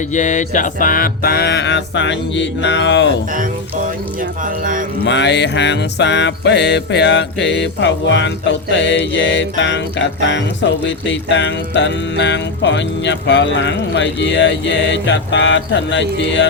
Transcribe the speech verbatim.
Ye Chasata Asanyino Mai Hang Sa Pe Pia Ki Pawan Tote Ye Tang Katang Soviti Tang Tanang Ponya Palang Mai Ye Ye Chata Tanajia